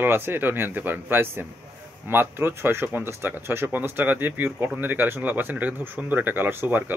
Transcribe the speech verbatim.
আছে, এটাও নিয়ে নিতে পারেন। প্রাইস সেম, মাত্র ছয়শো পঞ্চাশ টাকা। ছয়শো পঞ্চাশ টাকা দিয়ে পিওর কটনের কালেকশন পাচ্ছেন। এটা কিন্তু খুব সুন্দর একটা কালার, সুপার কালার।